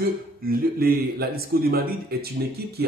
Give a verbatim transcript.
que l'Atlético de Madrid est une équipe qui